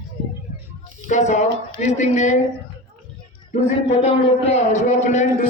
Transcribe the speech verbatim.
That's all. This thing may losing photo of the